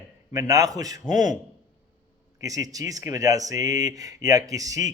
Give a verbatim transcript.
मैं नाखुश हूँ किसी चीज़ की वजह से या किसी